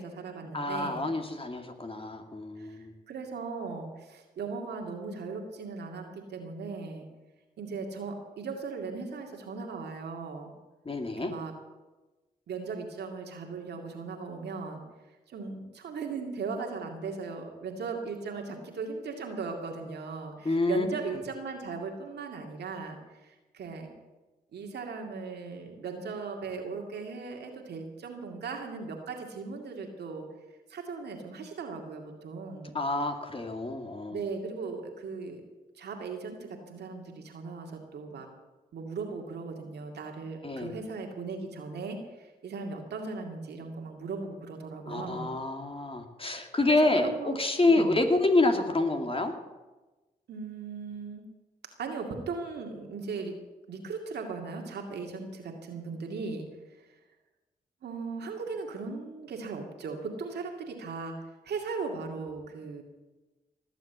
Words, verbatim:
에서 아 살아갔는데 어학연수 다녀오셨구나. 음. 그래서 영어가 너무 자유롭지는 않았기 때문에 인제 저 이력서를 낸 회사에서 전화가 와요. 이렇게 네네. 막 면접 일정을 잡으려고 전화가 오면 좀 처음에는 대화가 잘 안 돼서요. 면접 일정을 잡기도 힘들 정도였거든요. 면접 음. 일정만 잡을 뿐만 아니라 그 이 사람을 면접에 오게 해 해도 될 정도인가 하는 몇 가지 질문들을 또 사전에 좀 하시더라고요 보통. 아 그래요? 어. 네. 그리고 그 잡 에이전트 같은 사람들이 전화 와서 또 막 뭐 물어보고 그러거든요. 나를 그 예. 회사에 보내기 전에 이 사람이 어떤 사람인지 이런 거 막 물어보고 그러더라고요. 아. 그래서 그게 그런 혹시 음. 외국인이라서 그런 건가요? 음. 아니요. 보통 인제 리 리크루트라고 하나요? 잡 에이전트 같은 분들이 어 한국에는 그런 게 잘 없죠. 보통 사람들이 다 회사로 바로 그